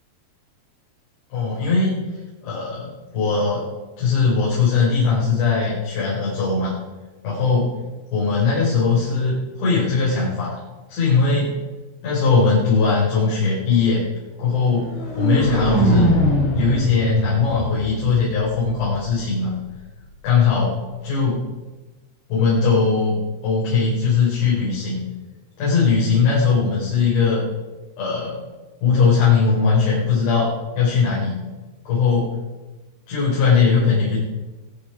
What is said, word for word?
哦，因为呃，我就是我出生的地方是在全俄州嘛，然后我们那个时候是会有这个想法的，是因为那时候我们读完中学毕业过后，我们也想要就是留一些难忘的回忆，做一些比较疯狂的事情嘛。刚好就我们都 OK，就是去旅行，但是旅行那时候我们是一个呃无头苍蝇，我们完全不知道要去哪里。过后就突然间有一个朋友就